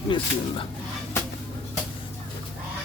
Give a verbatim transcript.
বিসমিল্লাহ।